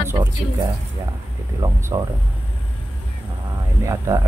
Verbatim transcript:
longsor juga ya, jadi longsor. Nah ini ada